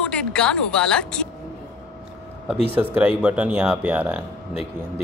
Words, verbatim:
गानों वाला। अभी सब्सक्राइब बटन यहाँ पे आ रहा है, देखिए।